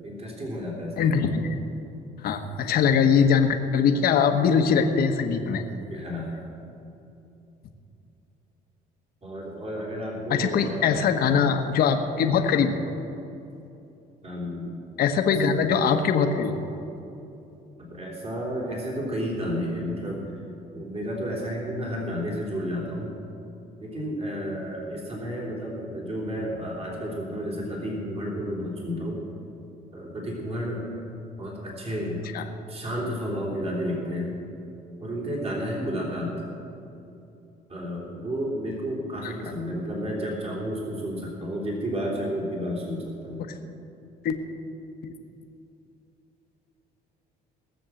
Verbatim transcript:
Interesting हो जाता है ऐसा सीन। इंटरेस्टिंग है। हाँ, अच्छा लगा ये जानकर भी कि आप भी रुचि रखते हैं संगीत में। हाँ। और और अगर आपको अच्छा, कोई ऐसा गाना जो आपके बहुत करीब हो, अम, ऐसा कोई गाना जो आपके बहुत करीब हो। ऐसा ऐसे तो कई गाने हैं मतलब, मेरा तो ऐसा है कि मैं हर गाने से जुड़ जाता हूँ। लेकिन अ, इस समय मतलब जो मैं अ, आजकल सुनता हूँ, जैसे प्रतीक कुंभड़ को मैं बहुत सुनता हूँ। अ, प्रतीक कुंभड़ बहुत अच्छे अच्छा। शांत स्वभाव के गाने लिखते हैं। और उनका एक गाना है मुलाकात। अ, वो मेरे को काफी पसंद है, मतलब मैं जब चाहूँ उसको सुन सकता हूँ, जितनी बार चाहूँ उतनी बार सुन सकता हूँ।